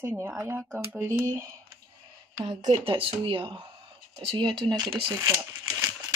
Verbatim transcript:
Katanya ayah akan beli nugget tak suya. Tak suya tu nugget dia sedap.